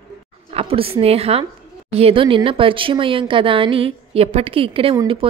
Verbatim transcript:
అప్పుడు స్నేహ ఏదో నిన్న పరిచయం అయ్యాం కదా అని ఎప్పటికీ ఇక్కడే ఉండిపో